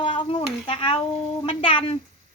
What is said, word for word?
เอาองุ่นจะเอามันดัน